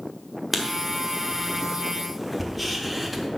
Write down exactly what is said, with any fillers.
(no speech)